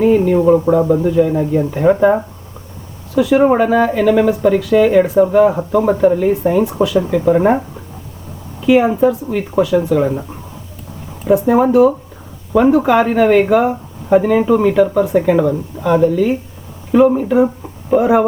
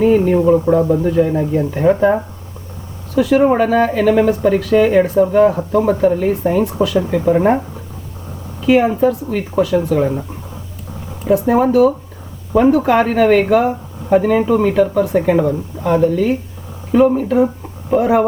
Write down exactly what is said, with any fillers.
ನೀವುಗಳು ಕೂಡ ಬಂದು ಜಾಯಿನ್ ಆಗಿ ಅಂತ ಹೇಳ್ತಾ ಸೊ ಶುರು ಮಾಡೋಣ. ಎನ್ ಎಮ್ ಎಮ್ ಎಸ್ ಪರೀಕ್ಷೆ ಎರಡು ಸಾವಿರದ ಹತ್ತೊಂಬತ್ತರಲ್ಲಿ ಸೈನ್ಸ್ ಕ್ವಶನ್ ಪೇಪರ್ನ ಕೀ ಆನ್ಸರ್ಸ್ ವಿತ್ ಕ್ವಶನ್ಸ್ಗಳನ್ನು. ಪ್ರಶ್ನೆ ಒಂದು, ಒಂದು ಕಾರಿನ ವೇಗ ಹದಿನೆಂಟು ಮೀಟರ್ ಪರ್ ಸೆಕೆಂಡ್ ಬಂದು ಆದಲ್ಲಿ ಕಿಲೋಮೀಟರ್ ಪರ್ ಅವರ್